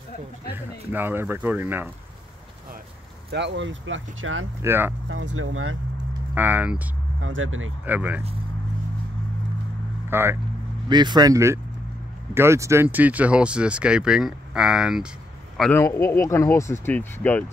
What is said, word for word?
No, we're recording now. Alright. That one's Blackie Chan. Yeah. That one's Little Man. And? That one's Ebony. Ebony. Alright. Be friendly. Goats don't teach the horses escaping, and I don't know what, what kind of horses teach goats.